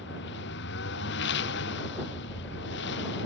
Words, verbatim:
(no speech)